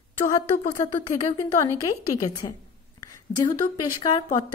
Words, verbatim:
চুয়াত্তর পঁচাত্তর থেকেও কিন্তু অনেকেই টিকেছে। যেহেতু পেশকার পদটা